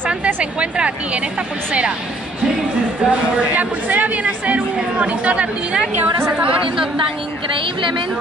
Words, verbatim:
Se encuentra aquí en esta pulsera. La pulsera viene a ser un monitor de actividad que ahora se está poniendo tan increíblemente